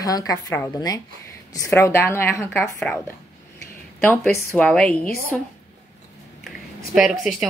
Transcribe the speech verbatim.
arranca a fralda, né? Desfraldar não é arrancar a fralda. Então, pessoal, é isso. Espero que vocês tenham